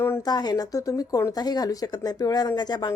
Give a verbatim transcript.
कोणता आहे ना तो तुम्ही कोणताही घालू शकत नाही. पिवळ्या रंगाच्या बांगड्या